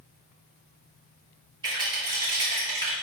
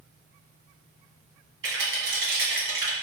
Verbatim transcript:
(no speech)